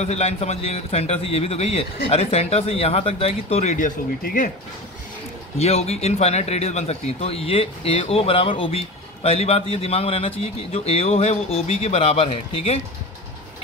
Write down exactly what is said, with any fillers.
से लाइन समझ लीजिएगा, सेंटर से ये भी तो गई है, अरे सेंटर से यहाँ तक जाएगी तो रेडियस होगी, ठीक है, ये होगी इनफाइनाइट रेडियस बन सकती है। तो ये ए ओ बराबर ओ बी, पहली बात ये दिमाग में रहना चाहिए कि जो ए ओ है वो ओ बी के बराबर है, ठीक है।